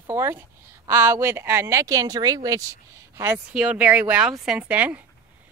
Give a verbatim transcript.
Forth uh, with a neck injury, which has healed very well since then.